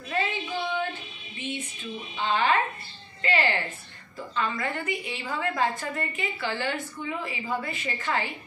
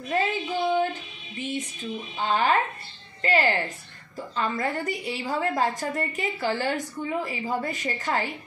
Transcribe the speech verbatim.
Very good. These two are pairs. তো আমরা যদি এইভাবে বাচ্চাদেরকে কালার্সগুলো এইভাবে শেখাই